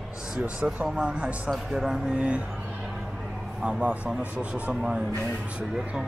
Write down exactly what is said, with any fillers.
سی و سه تومن هشتصد گرمی. انواع اقسام سس و مایونز بیست و یک تومن.